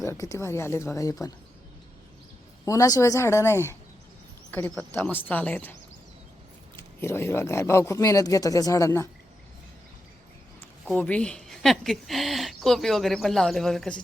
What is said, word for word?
किती भारी आलेत बघा. हे पण उन्हाशिवाय झाडं नाही. कढीपत्ता मस्त आलायत, हिरवा हिरवा गार. भाऊ खूप मेहनत घेतात त्या झाडांना. कोबी कोबी वगैरे पण लावले बघा, कसे